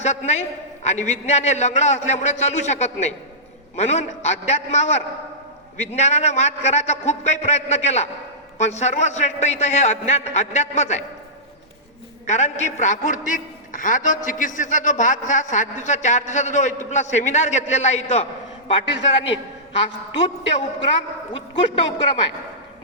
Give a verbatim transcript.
शकत नाही आणि विज्ञान हे लंगडं असल्यामुळे चालू शकत नाही. म्हणून अध्यात्मावर विज्ञानानं मात करायचा खूप काही प्रयत्न केला, पण सर्वश्रेष्ठ इथं हे अज्ञान अध्यात्मच आहे. कारण की प्राकृतिक हा जो चिकित्सेचा जो भाग हा सात दिवसा चार दिवसाचा जो तुला सेमिनार घेतलेला आहे इथं पाटील सरांनी, हा स्तुत्य उपक्रम उत्कृष्ट उपक्रम आहे.